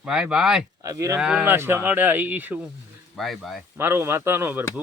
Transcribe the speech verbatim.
Bye bye. આ વિરમપુરના શમાડે ઈ શું bye bye. મારો માતાનો પ્રભુ